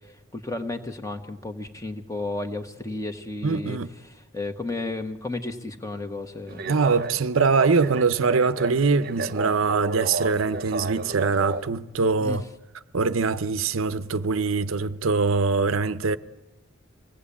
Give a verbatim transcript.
culturalmente sono anche un po' vicini tipo agli austriaci, Mm-mm. eh, come, come gestiscono le cose? Ah, sembrava, io quando sono arrivato lì mi sembrava di essere veramente in Svizzera, era Mm. tutto ordinatissimo, tutto pulito, tutto veramente